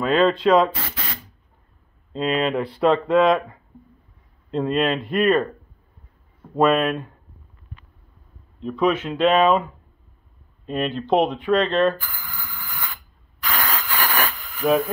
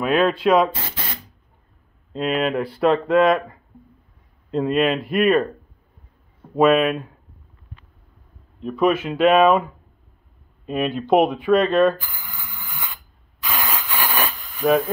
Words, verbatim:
my air chuck, and I stuck that in the end here. When you're pushing down and you pull the trigger, that